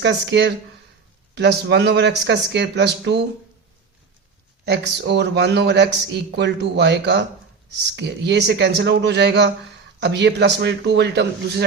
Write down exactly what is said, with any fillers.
का square plus one over x का square plus two x और one over x equal to Y का square, ये इसे कैंसिल आउट हो जाएगा। अब ये प्लस वाली टू वाली टर्म दूसरी